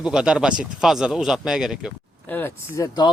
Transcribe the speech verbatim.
Bu kadar basit. Fazla da uzatmaya gerek yok. Evet, size dal